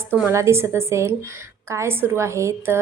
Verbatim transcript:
तुम्हाला दिसत असेल काय सुरू आहे तर